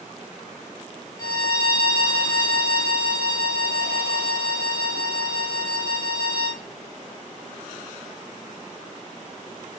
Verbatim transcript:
(no speech)